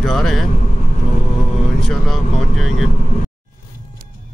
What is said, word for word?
जा रहे हैं, तो इंशाल्लाह पहुंच जाएंगे।